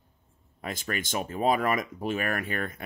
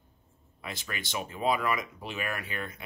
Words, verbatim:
I sprayed salty water on it, blue air in here.